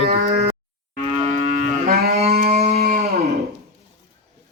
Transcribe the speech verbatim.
you.